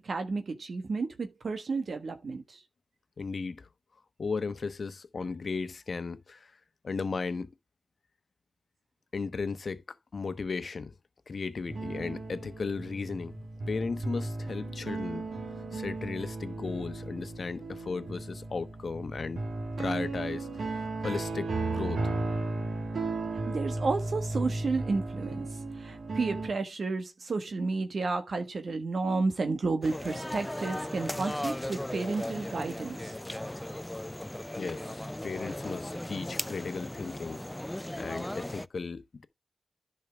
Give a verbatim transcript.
academic achievement with personal development. Indeed, overemphasis on grades can undermine intrinsic motivation, creativity, and ethical reasoning. Parents must help children set realistic goals, understand effort versus outcome, and prioritize holistic growth. There's also social influence. Peer pressures, social media, cultural norms, and global perspectives can conflict with parental guidance. Yes, parents must teach critical thinking and ethical